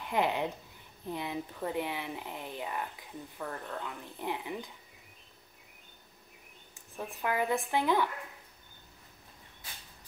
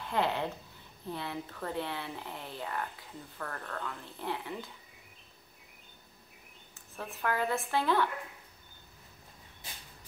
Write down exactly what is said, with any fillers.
head and put in a uh, converter on the end. So let's fire this thing up.